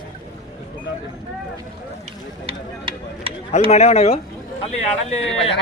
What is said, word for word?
ಅಲ್ಲಿ ಮಾಡ್ಯಾವಣ ಇವು ಅಲ್ಲಿ